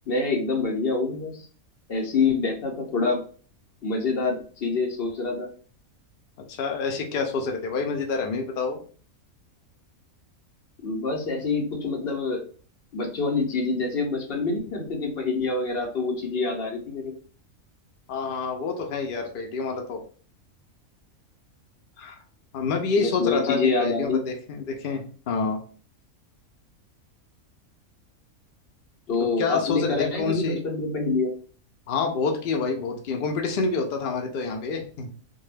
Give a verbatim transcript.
मैं एकदम बढ़िया हूँ। बस ऐसे ही बैठा था, थोड़ा मजेदार चीजें सोच रहा था। अच्छा, ऐसी क्या सोच रहे थे भाई? मजेदार, हमें भी बताओ। बस ऐसे ही कुछ मतलब बच्चों वाली चीजें, जैसे हम बचपन में नहीं करते थे पहेलियां वगैरह, तो वो चीजें याद आ रही थी मेरे। हाँ हाँ, वो तो है यार, पेटीएम वाला तो। हाँ, मैं भी यही बस सोच रहा वही था चीजें कि याद आ पहेलियों रही। को देखें देखें। हाँ। तो तो क्या सोच आपने रहे थे, कराया है कौन कभी सी? बचपन में पहेलियां? हाँ, बहुत किए भाई, बहुत किए। कंपटीशन भी होता था हमारे तो यहाँ पे।